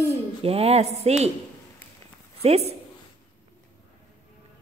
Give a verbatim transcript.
Yes, C. This.